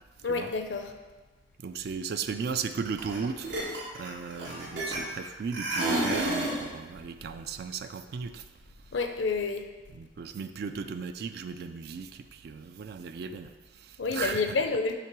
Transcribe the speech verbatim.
Oui, d'accord. Donc c'est, ça se fait bien, c'est que de l'autoroute, euh, bon, c'est très fluide, et puis on va aller quarante-cinq à cinquante minutes. Oui, oui, oui. Donc, je mets le pilote automatique, je mets de la musique, et puis euh, voilà, la vie est belle. Oui, la vie est belle, oui.